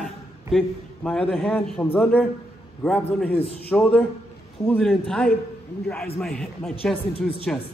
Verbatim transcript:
Okay, my other hand comes under, grabs under his shoulder, pulls it in tight, and drives my, my chest into his chest.